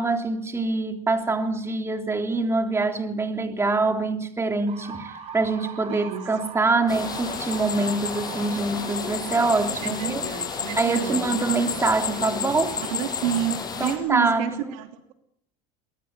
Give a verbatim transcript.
a gente passar uns dias aí numa viagem bem legal, bem diferente, para a gente poder Isso. descansar, né? Curtir momentos assim juntos, vai ser É ótimo, viu? verdade, vai Aí eu ser te muito mando bom. mensagem, tá bom? Manda sim. Então Não tá. esquece